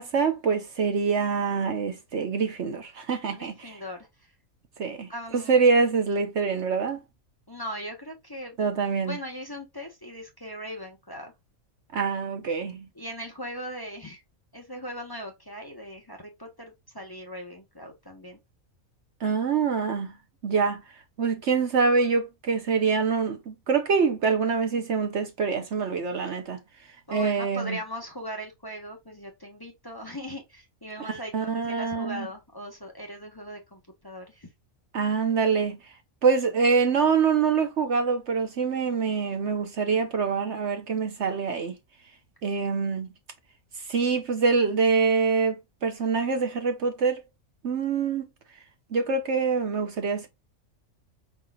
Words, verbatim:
casa, pues sería este Gryffindor. Gryffindor. Sí. Tú Am, serías Slytherin, ¿verdad? no, yo creo que, Yo también. bueno, yo hice un test y dice que Ravenclaw. Ah, ok. Y en el juego de, ese juego nuevo que hay de Harry Potter, salí Ravenclaw también. Ah, ya. Pues quién sabe yo qué sería. No, creo que alguna vez hice un test, pero ya se me olvidó, la neta. O bueno, Eh, podríamos jugar el juego, pues yo te invito y, y vemos ahí, no sé si lo has ah, jugado o so- eres de juego de computadores. ándale. Pues eh, no, no, no lo he jugado, pero sí me, me, me gustaría probar a ver qué me sale ahí. Em, sí, pues del, de personajes de Harry Potter, mm, yo creo que me gustaría